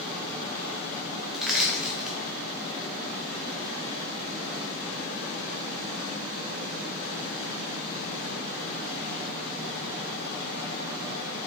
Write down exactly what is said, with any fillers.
(no speech)